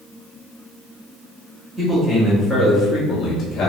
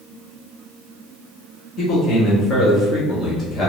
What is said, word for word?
People came in fairly frequently to catch